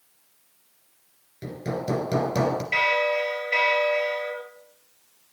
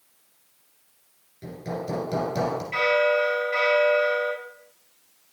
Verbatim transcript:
(no speech)